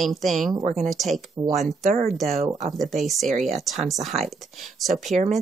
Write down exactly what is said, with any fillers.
Same thing, we're going to take one third though of the base area times the height. So pyramid